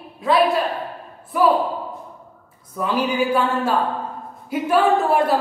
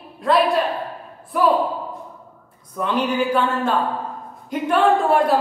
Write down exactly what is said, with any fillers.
writer. So, Swami Vivekananda, he turned towards the